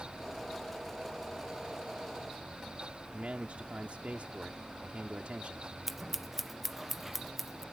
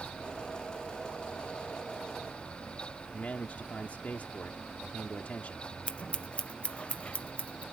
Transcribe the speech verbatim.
Managed to find spaceport, paying to attention.